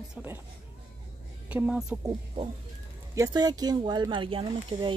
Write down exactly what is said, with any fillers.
Vamos a ver qué más ocupo. Ya estoy aquí en Walmart, ya no me quedé ahí.